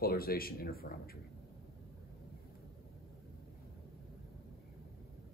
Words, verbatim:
polarization interferometry.